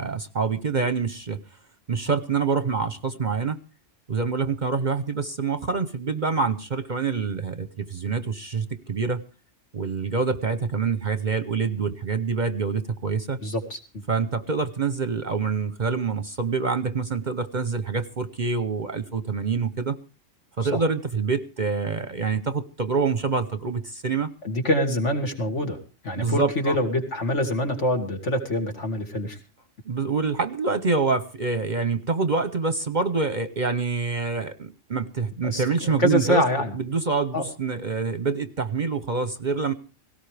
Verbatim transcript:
صحابي كده يعني مش مش شرط إن أنا باروح مع أشخاص معيّنة، وزي ما باقول لك ممكن أروح لوحدي، بس مؤخرًا في البيت بقى مع انتشار كمان ال التلفزيونات والشاشات الكبيرة، والجودة بتاعتها كمان الحاجات اللي هي الأوليد والحاجات دي بقت جودتها كويسة، بالضبط. فأنت بتقدر تنزّل أو من خلال المنصات بيبقى عندك مثلًا تقدر تنزّل حاجات فور كيه وألف وتمانين وكده، فتقدر صح. أنت في البيت آه، يعني تاخد تجربة مشابهة لتجربة السينما. دي كانت زمان مش موجودة، يعني فور بالضبط كيه دي آه. لو جيت تحمّلها زمان هتقعد تلات أيام بتحمّل الفيلم. ب ولحد دلوقتي هو ف يعني بتاخد وقت بس برضه آآ يعني ما بت ما بس بتعملش ك مجهود، كذا أنت ساعة بس يعني. بتدوس آه، تدوس آه. ن آآ بدء التحميل وخلاص، غير لم